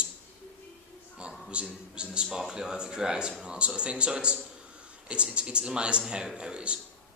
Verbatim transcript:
well, was in was in the sparkly eye of the creator and all that sort of thing. So it's it's it's, it's amazing how, how it is.